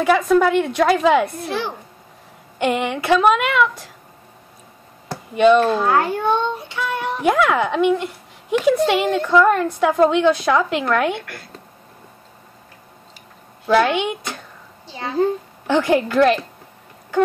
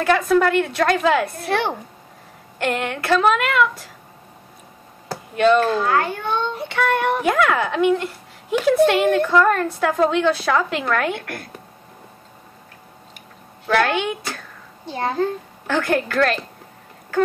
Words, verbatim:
I got somebody to drive us. Who? And come on out. Yo. Kyle? Hey, Kyle. Yeah, I mean, he can stay in the car and stuff while we go shopping, right? Right? Yeah. Mm-hmm. Okay, great.